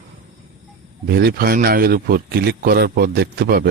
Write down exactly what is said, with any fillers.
verify নাও এর উপর click করার পর দেখতে পাবেন